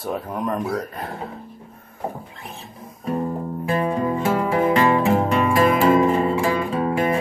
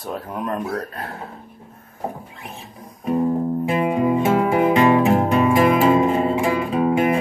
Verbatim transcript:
so I can remember it.